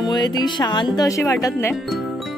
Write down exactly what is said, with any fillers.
त्यामुळे ती शांत अशी वाटत नाही.